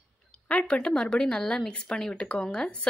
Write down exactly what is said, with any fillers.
Add பண்ணிட்டு மறுபடியும் நல்லா மிக்ஸ் பண்ணி விட்டுக்கோங்க.